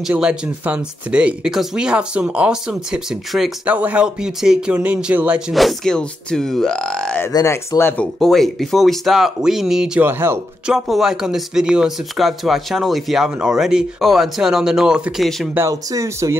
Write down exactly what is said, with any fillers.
Ninja Legend fans today, because we have some awesome tips and tricks that will help you take your Ninja Legend skills to uh, the next level. But wait, before we start, we need your help. Drop a like on this video and subscribe to our channel if you haven't already. Oh, and turn on the notification bell too so you